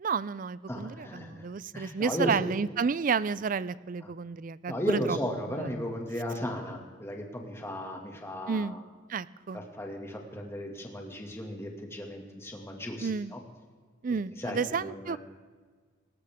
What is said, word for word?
No, no, no, Ah, ipocondriaca no, devo essere s mia no, io sorella in so famiglia mia sorella è quella ah, ipocondriaca, è no, io pure lo troppo sono, però probabilmente. un'ipocondria sana, quella che poi mi fa mi Mh, fa mi ecco. fa fare mi fa prendere insomma decisioni di atteggiamenti insomma giusti, Mh, no, mh, quindi ad sai esempio? non